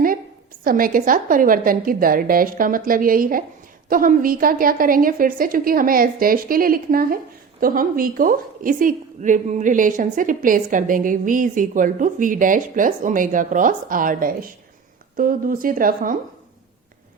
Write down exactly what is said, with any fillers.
में समय के साथ परिवर्तन की दर, डैश का मतलब यही है। तो हम v का क्या करेंगे, फिर से चूंकि हमें s डैश के लिए लिखना है तो हम v को इसी रिलेशन से रिप्लेस कर देंगे, v is equal to we dash plus omega cross R dash. तो दूसरी तरफ हम